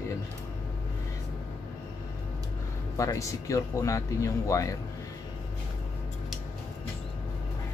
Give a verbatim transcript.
para i-secure po natin yung wire.